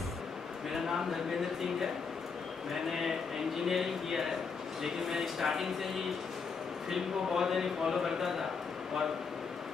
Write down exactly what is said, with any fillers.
मेरा नाम धर्मेंद्र सिंह है। मैंने इंजीनियरिंग किया है, लेकिन मैं स्टार्टिंग से ही फिल्म को बहुत देर फॉलो करता था और